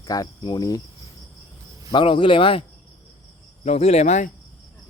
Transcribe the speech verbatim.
การงูนี้บังลงทื่อเลยไหมลงทื่อเลยไหม